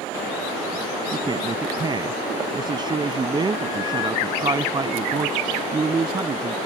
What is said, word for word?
Okay, we take care. As it shows as you live, if you set up a Wi-Fi report, you will need something